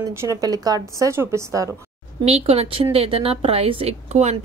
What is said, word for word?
సంబంధించిన పెళ్లి కార్డ్స్ చూపిస్తారు. మీకు నచ్చింది ఏదైనా ప్రైస్ ఎక్కువ